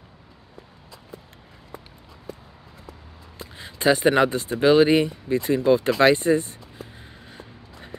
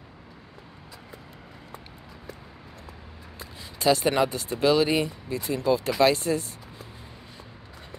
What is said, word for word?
Testing out the stability between both devices.